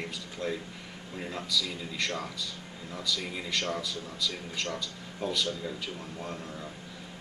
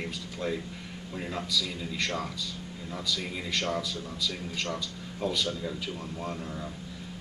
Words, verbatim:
games to play when you're not seeing any shots. You're not seeing any shots, they're not seeing any shots. All of a sudden you got a two on one or a